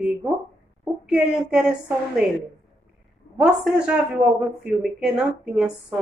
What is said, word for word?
Digo, o que lhe interessou nele? Você já viu algum filme que não tinha som